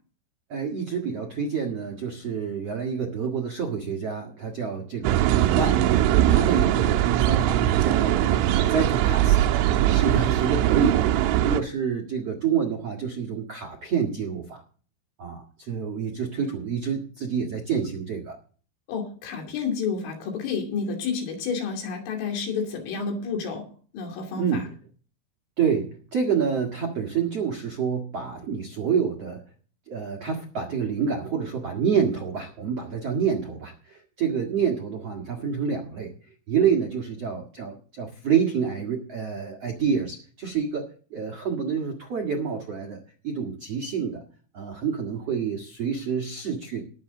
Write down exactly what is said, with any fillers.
呃，一直比较推荐呢，就是原来一个德国的社会学家，他叫这个万，他的一个公开法叫 Zeitgeist， 实际上是一个德语，如果是这个中文的话，就是一种卡片记录法啊，就是我一直推崇，一直自己也在践行这个。哦，卡片记录法可不可以那个具体的介绍一下，大概是一个怎么样的步骤，那和方嗯，法？对，这个呢，它本身就是说把你所有的，呃，它把这个灵感或者说把念头吧，我们把它叫念头吧。这个念头的话呢，它分成两类，一类呢就是叫叫叫 fleeting i 呃 ideas，就是一个呃恨不得就是突然间冒出来的一种即兴的，呃，很可能会随时逝去